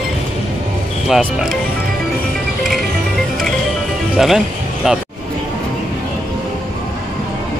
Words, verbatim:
Last bet. Seven? Nothing.